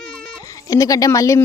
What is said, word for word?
ఎందుకంటే మళ్ళీ